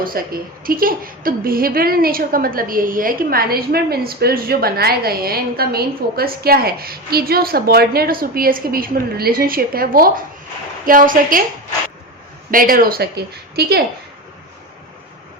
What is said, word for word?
हो सके। ठीक है, तो बिहेवियरल नेचर का मतलब यही है कि मैनेजमेंट प्रिंसिपल्स जो बनाए गए हैं इनका मेन फोकस क्या है कि जो सबऑर्डिनेट और सुपीरियर्स के बीच में रिलेशनशिप है वो क्या हो सके, बेटर हो सके। ठीक है,